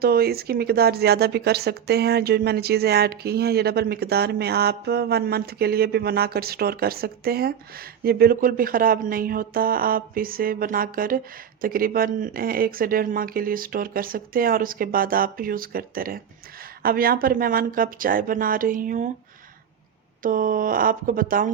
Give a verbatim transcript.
तो इसकी मिकदार ज़्यादा भी कर सकते हैं। जो मैंने चीज़ें ऐड की हैं ये डबल मिकदार में आप वन मंथ के लिए भी बनाकर स्टोर कर सकते हैं। ये बिल्कुल भी ख़राब नहीं होता। आप इसे बनाकर तकरीबन एक से डेढ़ माह के लिए स्टोर कर सकते हैं और उसके बाद आप यूज़ करते रहें। अब यहाँ पर मैं वन कप चाय बना रही हूँ, तो आपको बताऊँ